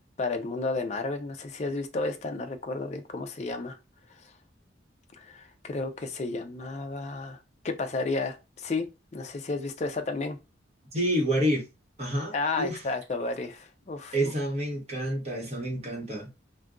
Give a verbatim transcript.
para el mundo de Marvel. No sé si has visto esta, no recuerdo bien cómo se llama. Creo que se llamaba... ¿Qué pasaría? Sí, no sé si has visto esa también. Sí, What If. Ajá. Ah, Uf, exacto, What If. Uf, uf. esa me encanta, esa me encanta.